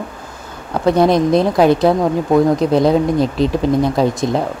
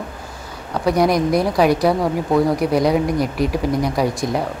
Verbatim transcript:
അപ്പോൾ ഞാൻ എന്തെങ്കിലും കഴിക്കാമെന്ന് പറഞ്ഞ് പോയി നോക്കി വില കണ്ട് ഞെട്ടിയിട്ട് പിന്നെ ഞാൻ കഴിച്ചില്ല.